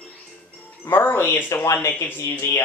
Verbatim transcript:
Murray is the one that gives you the